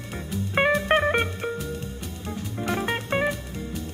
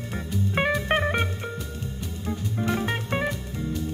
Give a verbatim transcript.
(no speech)